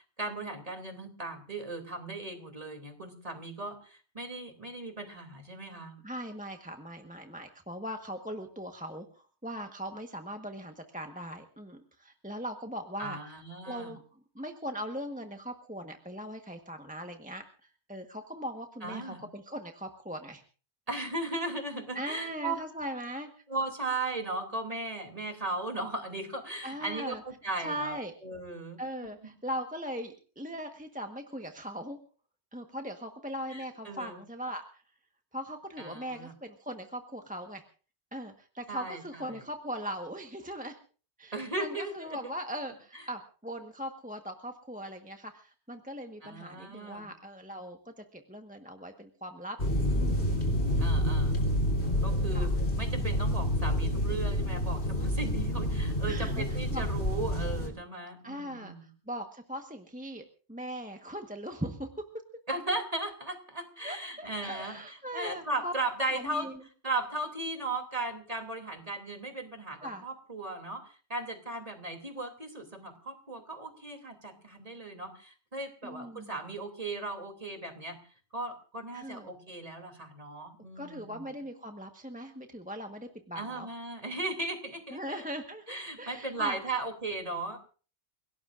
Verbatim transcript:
การบริหารการเงินต่าง ๆ ที่ เอ่อ ทำได้เองหมดเลย อย่างเงี้ย คุณสามีก็ไม่ได้ ไม่ได้มีปัญหาใช่ไหมคะ? ไม่ ไม่ค่ะ ไม่ ๆ ๆ เพราะว่าเขาก็รู้ตัวเขาว่า เขาไม่สามารถบริหารจัดการได้ อืม แล้วเราก็บอกว่อา เราไม่ควรเอาเรื่องเงินในครอบครัวเนี่ยไปเล่าให้ใครฟังนะ อะไรเงี้ย เออ เขาก็มองว่าคุณอแม่เขาก็า เป็นคนในครอบครัวไง อา ก็ เข้าใจไหม? ก็ใช่เนาะ ก็แม่ แม่เขา เนาะ อันนี้ก็ อา อันนี้ก็เข้าใจใช่ เนาะ เออ เออ เราก็เลยเลือกที่จะไม่คุยกับเขา เออ เพราะเดี๋ยวเขาก็ไปเล่าให้แม่เขาฟัง ใชเออ ่เปล่าล่ะ เพราะเขาก็ถอือว่าแม่ก็า เป็นคนในครอบครัวเขาไง เออ แต่ใเขาก็คือชค่ ๆ นในครอบครัวเรา ใช่ไหม มันก็คือแบบว่า เออ อ้าว วนครอบครัวต่อครอบครัว อะไรเงี้ยค่ะ มันก็เลยมีอปัญหานิดหนึ่งว่า า เออ เราก็จะเก็บเรื่องเงินเอาไว้เป็นความลับ อา ๆ ก็คือค่ะ ไม่จำเป็นต้องบอกสามีทุกเรื่องใช่ไหม? บอกเฉพาะ สิ่งที่เขา เออ จำเป็นที่จะรู้ เออ ใช่ไหม? ออืา ม บอกเฉพาะสิ่งที่แม่ควรจะ รู้ อะฮะ เออ ตราบ เพราะตราบใดเท่า สามี ตราบเท่าที่เนาะ การ การบริหารการเงินไม่เป็นปัญหาคกั่บคระ อบครัวเนาะ การจัดการแบบไหนที่เวิร์กที่สุดสำหรับครอบครัวก็โอเคค่ะ จัดการได้เลยเนาะ ให้แอบืบว่าคุณม สามีโอเค เราโอเค แบบเนี้ย ก็ ก็น่าจะโอเออ เคแล้วล่ะค่ะเนาะ อืก็ถือว่าไม่ม ได้มีความลับใช่ไหม? ไม่ ถือว่าเราไม่ได้ปิดบอัา เนาะ ไม่ ไม่เป็นไคร ่ะ ถ้าโอเคเนาะ